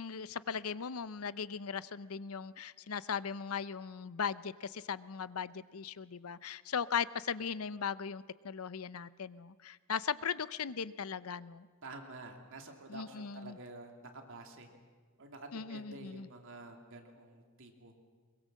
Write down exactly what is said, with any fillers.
Sa palagay mo mo nagiging rason din yung sinasabi mo nga yung budget kasi sabi mo nga budget issue, 'di ba? So, kahit pa sabihin na yung bago yung teknolohiya natin 'no, nasa produksyon din talaga 'no? Tama, nasa production Mm. talaga nakabase or Mm, nakadepende yung mm. mga ganoong tipo.